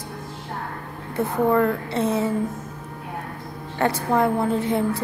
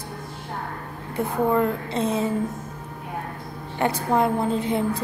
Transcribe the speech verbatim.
before, and that's why I wanted him to